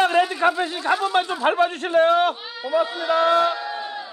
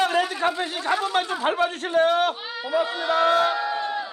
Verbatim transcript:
레드 카펫이 한 번만 좀 밟아주실래요? 고맙습니다.